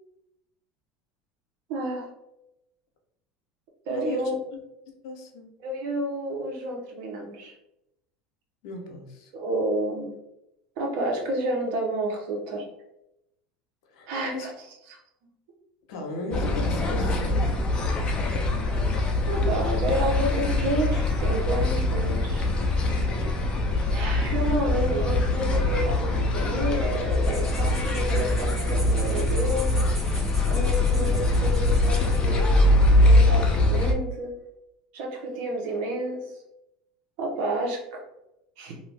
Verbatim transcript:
Ah, eu e Querias o saber o que se passa? eu e o o João terminamos. Não posso. O Opa, as coisas já não estavam a resultar. Ai, Calma, não se passa. pá, já era alguns minutos, tipo, algumas coisas. Não, não, eu eu já discutíamos imenso. Opa, acho que